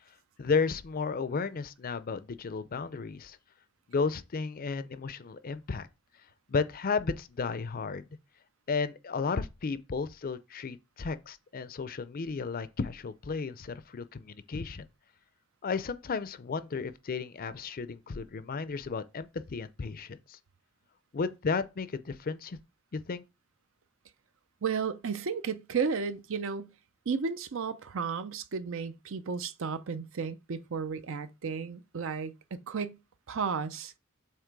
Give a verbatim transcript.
There's more awareness now about digital boundaries, ghosting, and emotional impact, but habits die hard, and a lot of people still treat text and social media like casual play instead of real communication. I sometimes wonder if dating apps should include reminders about empathy and patience. Would that make a difference, you, you think? Well, I think it could. You know, even small prompts could make people stop and think before reacting, like a quick pause.